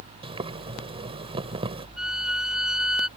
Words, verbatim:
(no speech)